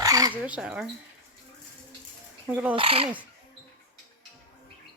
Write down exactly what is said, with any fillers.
There's your shower. Look at all those pennies.